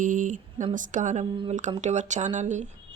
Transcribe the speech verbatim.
నమస్కారం, welcome to our channel.